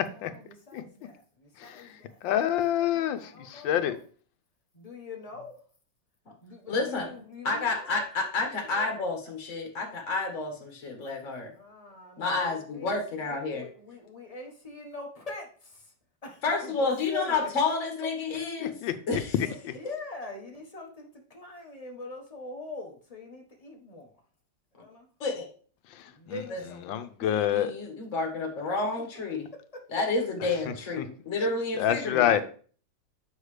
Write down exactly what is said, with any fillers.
Besides that, besides that. Ah, she said it. Do you know? Do, Listen, do you I got, I, I, I can eyeball some shit. I can eyeball some shit, Blackheart. Uh, My eyes be working see, out here. We, we ain't seeing no prints. First of all, do you know how tall this nigga is? Yeah, you need something to climb in, but also hold. So you need to eat more. You know? Listen, I'm good. You, you barking up the wrong tree. That is a damn tree. Literally and That's right.